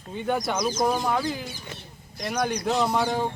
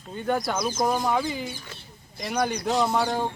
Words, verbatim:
સુવિધા ચાલુ કરવામાં આવી એના લીધે અમારે